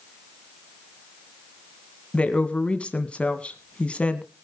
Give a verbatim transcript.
They overreach themselves, he said.